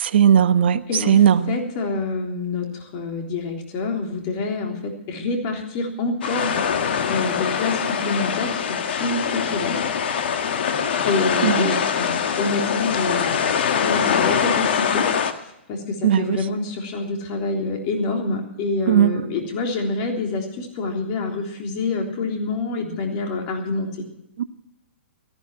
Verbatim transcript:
C'est énorme, ouais, Et c'est en énorme. fait, heu, notre, heu, directeur voudrait, en fait, répartir encore, heu, des places supplémentaires sur tout les classes. Et et honnêtement, je moi, ça m'aurait fait participer parce que ça Bah fait oui. vraiment une surcharge de travail, heu, énorme et Mmh mh. heu et tu vois, j'aimerais des astuces pour arriver à refuser, heu, poliment et de manière, heu, argumentée.